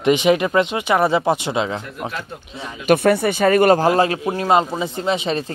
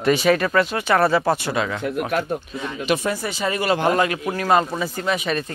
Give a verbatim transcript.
তো এই শাড়িটার প্রাইস হচ্ছে চার হাজার পাঁচশো টাকা। তো ফ্রেন্ডস এই শাড়িগুলো ভালো লাগলে পূর্ণিমা আলপনা সিমা শাড়ি